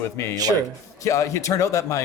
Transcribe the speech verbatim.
with me. Sure. Like, uh, it turned out that my